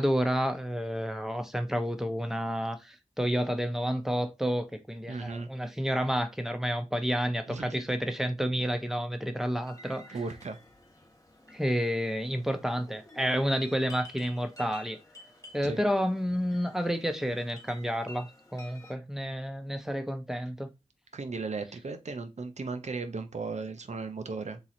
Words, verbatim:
Ad ora, ehm, ho sempre avuto una Toyota del novantotto, che quindi è Mh-mh. una signora macchina, ormai ha un po' di anni, ha toccato i suoi trecentomila chilometri tra l'altro. Urca. E importante, è una di quelle macchine immortali. Eh, Sì. Però mh, avrei piacere nel cambiarla, comunque, ne, ne sarei contento. Quindi l'elettrico, e a te non, non ti mancherebbe un po' il suono del motore?